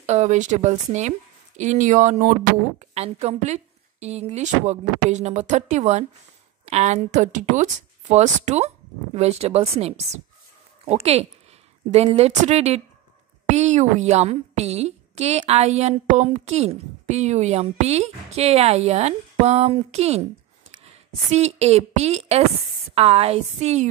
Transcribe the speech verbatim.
a vegetable's name in your notebook and complete English workbook page number thirty-one and thirty-two's first two vegetables names. Okay, then let's read it. P U M P K I N pumpkin. P U M P K I N pumpkin. C A P S I C U